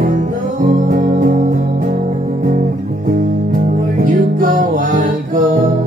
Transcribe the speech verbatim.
Where you go, I'll go.